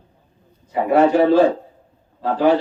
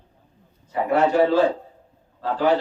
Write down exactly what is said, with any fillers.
శంకరాచార్యులు వారు